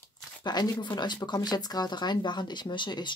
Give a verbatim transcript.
Bei einigen von euch bekomme ich jetzt gerade rein, während ich mische. Ich